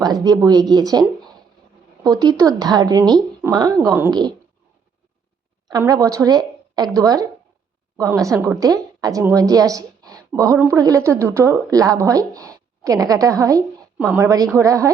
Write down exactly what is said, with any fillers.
পাশ দিয়ে বয়ে গিয়েছেন পতিতোদ্ধারিণী মা গঙ্গে। আমরা বছরে এক দুবার গঙ্গা স্নান করতে আজিমগঞ্জে আসি। বহরমপুরে গেলে তো দুটো লাভ হয়, কেনাকাটা হয়, মামার বাড়ি ঘোরা হয়।